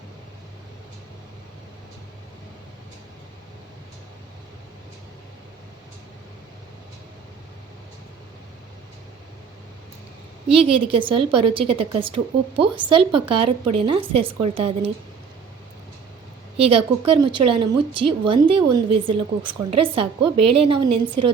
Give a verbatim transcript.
ಈಗ ಇದಕ್ಕೆ ಸ್ವಲ್ಪ ರುಚಿಗೆ ತಕ್ಕಷ್ಟು ಉಪ್ಪು, ಸ್ವಲ್ಪ ಖಾರದ ಪುಡಿನ ಸೇರಿಸ್ಕೊಳ್ತಾ ಇದ್ದೀನಿ. ಈಗ ಕುಕ್ಕರ್ ಮುಚ್ಚಳನ ಮುಚ್ಚಿ ಒಂದೇ ಒಂದು ವಿಸಿಲ್ ಕೂಗಿಸ್ಕೊಂಡ್ರೆ ಸಾಕು. ಬೇಳೆ ನಾವು ನೆನೆಸಿರೋ